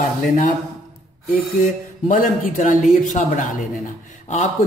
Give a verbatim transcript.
लेना, एक मलहम की तरह लेप सा बना लेना। आपको